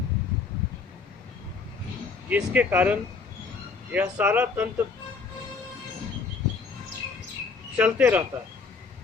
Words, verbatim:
जिसके कारण यह सारा तंत्र चलते रहता है।